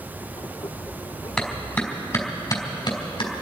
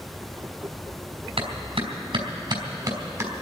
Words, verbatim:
(no speech)